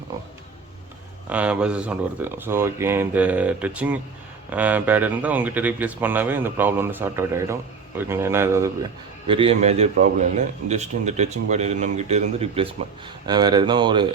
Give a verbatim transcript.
Bus sound வருது. So okay, இந்த touching bad இருந்தால் உங்கள்கிட்ட ரீப்ளேஸ் பண்ணாவே இந்த ப்ராப்ளம் வந்து சார்ட் அவுட் ஆகிடும். ஓகேங்களா, ஏன்னா அது வந்து பெரிய மேஜர் ப்ராப்ளம் இல்லை. ஜஸ்ட் இந்த டச்சிங் பேட் நம்மகிட்ட இருந்து ரீப்ளேஸ் பண்ண வேறு எதுனா ஒரு